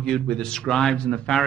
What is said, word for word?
argued with the scribes and the Pharisees